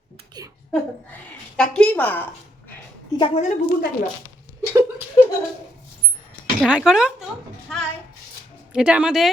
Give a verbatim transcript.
কাকিমা কি কাকিমা জানো বুগুন কাকিমা হাই করো হাই এটা আমাদের